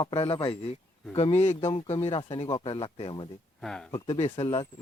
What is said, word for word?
वापरायला पाहिजे. कमी एकदम कमी रासायनिक वापरायला लागतं यामध्ये. फक्त बेसलला